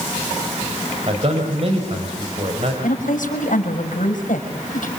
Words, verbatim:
I've done it many times before. Not in a place where the underwood grew thick.